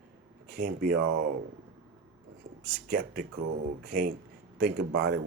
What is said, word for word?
Can't be all skeptical. Can't think about it